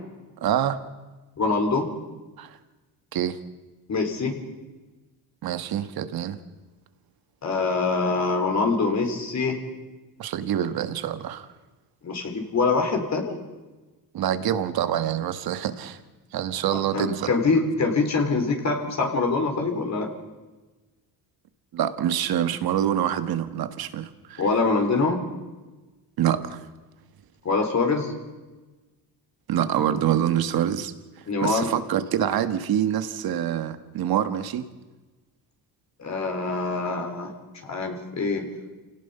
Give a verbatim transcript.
اه. رونالدو. اوكي. ميسي. ماشي كده اتنين. آه رونالدو ميسي. مش هتجيب الباقي ان شاء الله. مش هجيب ولا واحد تاني. لا هتجيبهم طبعا يعني بس يعني ان شاء الله تنسى. كان في كان في تشامبيونز ليج بتاعت ساعة مارادونا طيب ولا لا؟ لا مش مش مارادونا واحد منهم، لا مش منهم. ولا رونالدينو؟ لا. ولا سواريز؟ لا برضه ما اظنش سواريز. نيمار. بس فكر كده عادي في ناس. آه، نيمار ماشي. آه مش عارف ايه.